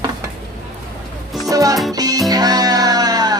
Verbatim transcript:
สวัสดีค่ะ